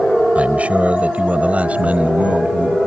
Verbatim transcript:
I'm sure that you are the last man in the world who